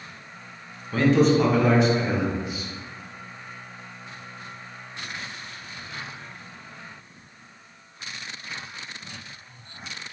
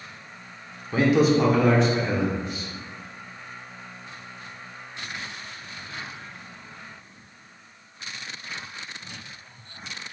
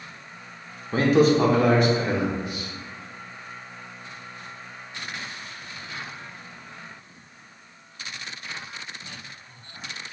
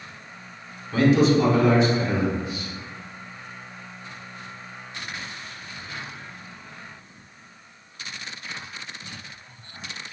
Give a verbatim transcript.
Cuentos populares peruanos.